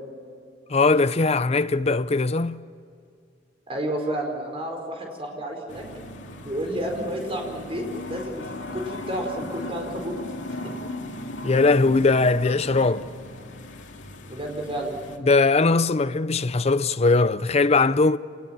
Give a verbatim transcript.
اه، ده فيها عناكب بقى وكده صح؟ ايوه فعلا، انا اعرف واحد صاحبي عايش هناك، بيقول لي قبل ما يطلع من البيت لازم الكوتشي بتاعه يحصل كل ده عنكبوت. يا لهوي، ده دي عيشه رعب. بجد فعلا. ده انا اصلا ما بحبش الحشرات الصغيره، تخيل بقى عندهم